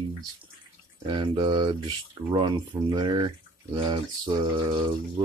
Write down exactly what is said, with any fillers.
and uh, just run from there. That's uh,